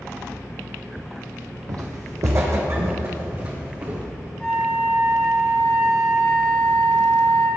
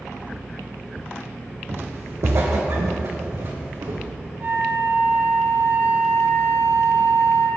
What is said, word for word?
(no speech)